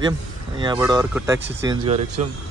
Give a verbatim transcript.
यहाँबाट अर्को taxi change गरेको छौँ।